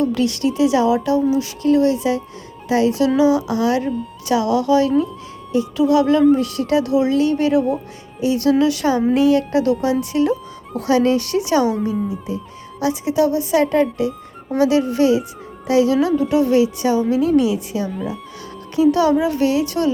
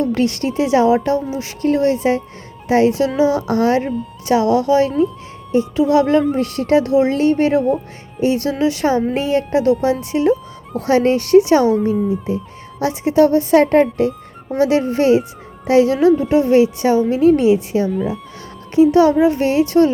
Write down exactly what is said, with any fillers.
বৃষ্টিতে যাওয়াটাও মুশকিল হয়ে যায়, তাই জন্য আর যাওয়া হয়নি। একটু ভাবলাম বৃষ্টিটা ধরলেই বেরোবো, এই জন্য সামনেই একটা দোকান ছিল, ওখানে এসেছি চাউমিন নিতে। আজকে তো আবার স্যাটারডে, আমাদের ভেজ, তাই জন্য দুটো ভেজ চাউমিনই নিয়েছি আমরা। কিন্তু আমরা ভেজ হলো